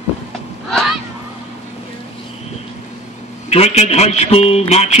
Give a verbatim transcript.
Dracut High School match